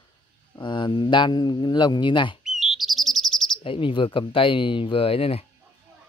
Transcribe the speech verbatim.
à, đan lồng như này. Đấy, mình vừa cầm tay mình vừa ấy đây này.